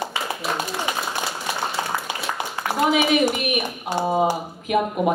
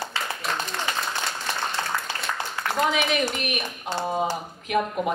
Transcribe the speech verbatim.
이번에는 우리 어, 귀엽고